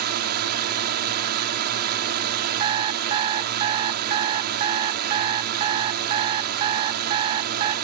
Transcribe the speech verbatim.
(no speech)